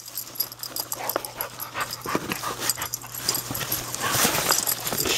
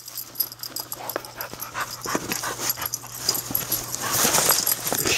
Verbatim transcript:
(no speech)